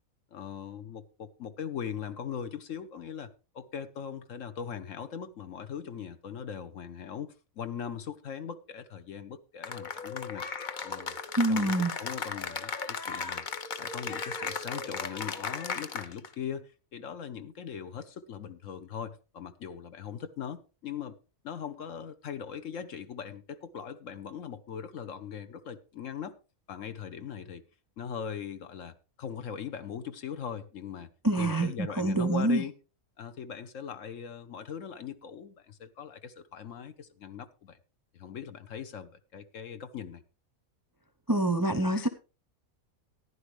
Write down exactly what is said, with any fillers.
Ờ, một một một cái quyền làm con người chút xíu, có nghĩa là ô kê, tôi hông thể nào tôi hoàn hảo tới mức mà mọi thứ trong nhà tôi nó đều hoàn hảo quanh năm suốt tháng, bất kể thời gian, bất kể hoàn cảnh như nào. Ờ, trong cái cuộc Ừm. sống của con người á, cái chuyện mà phải có những cái sự xáo trộn nhỏ nhỏ lúc này lúc kia, thì đó là những cái điều hết sức là bình thường thôi. Và mặc dù là bạn hổng thích nó, nhưng mà nó hông có thay đổi cái giá trị của bạn, cái cốt lõi của bạn vẫn là một người rất là gọn gàng, rất là ngăn nắp. Và ngay thời điểm này thì nó hơi, gọi là, không có theo ý bạn muốn chút xíu thôi, nhưng mà khi mà cái À, giai đoạn cũng này nó qua đúng. đi, à, thì bạn sẽ lại, ờ mọi thứ nó lại như cũ, bạn sẽ có lại cái sự thoải mái, cái sự ngăn nắp của bạn. Thì hông biết là bạn thấy sao về cái cái góc nhìn này? Ừ, bạn nói s